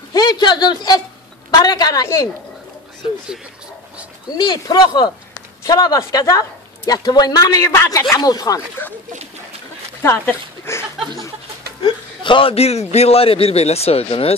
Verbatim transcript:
Hiç sözümüz es barakana in. Mi procho trzeba сказал, я твой маму ебать, я там utkan. Artık. Ha bir bir var ya bir belə söydünüz.